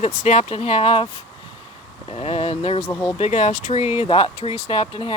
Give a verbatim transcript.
that snapped in half, and there's the whole big ass tree. That tree snapped in half.